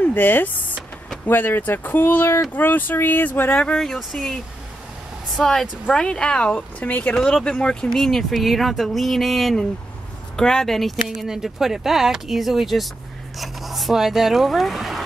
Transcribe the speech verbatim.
This, whether it's a cooler, groceries, whatever, you'll see slides right out to make it a little bit more convenient for you. You don't have to lean in and grab anything, and then to put it back, easily just slide that over.